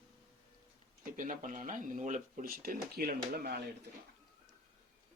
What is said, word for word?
இப்போ என்ன பண்ணலாம்னா இந்த நூலை பிடிச்சிட்டு இந்த கீழே நூலை மேலே எடுத்துக்கலாம்.